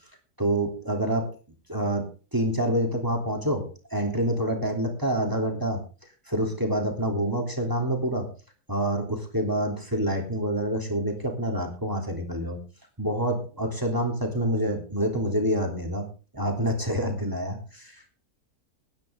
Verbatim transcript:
तो अगर आप अ, तीन चार बजे तक वहाँ पहुँचो, एंट्री में थोड़ा टाइम लगता है आधा घंटा, फिर उसके बाद अपना घूमो अक्षरधाम में पूरा, और उसके बाद फिर लाइटनिंग वगैरह का शो देख के अपना रात को वहाँ से निकल जाओ। बहुत अक्षरधाम सच में, मुझे मुझे तो मुझे भी याद नहीं था, आपने अच्छा याद दिलाया।